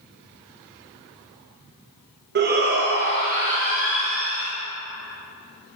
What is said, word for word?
(no speech)